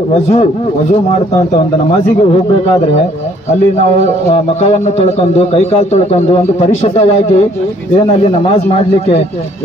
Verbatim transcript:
ವಜು ವಜು ಮಾಡ್ತಾ ಅಂತ ಒಂದು ನಮಾಜಿಗೆ ಹೋಗ್ಬೇಕಾದ್ರೆ ಅಲ್ಲಿ ನಾವು ಮಖವನ್ನು ತೊಳ್ಕೊಂಡು ಕೈಕಾಲು ತೊಳ್ಕೊಂಡು ಒಂದು ಪರಿಶುದ್ಧವಾಗಿ ಏನಲ್ಲಿ ನಮಾಜ್ ಮಾಡ್ಲಿಕ್ಕೆ